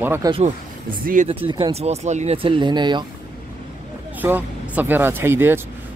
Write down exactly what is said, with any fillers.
وراه كشوف الزيادات اللي كانت واصله لينا حتى لهنايا. شوف صافي راه تحيدات